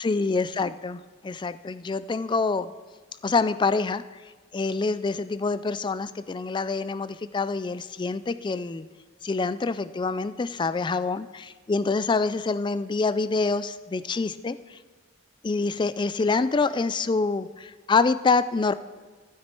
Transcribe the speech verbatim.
Sí, exacto, exacto. Yo tengo, o sea, mi pareja, él es de ese tipo de personas que tienen el A D N modificado y él siente que el cilantro efectivamente sabe a jabón. Y entonces a veces él me envía videos de chiste y dice, el cilantro en su hábitat normal